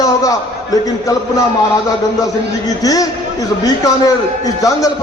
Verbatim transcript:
होगा, लेकिन कल्पना महाराजा गंगा सिंह जी की थी। इस बीकानेर, इस जंगल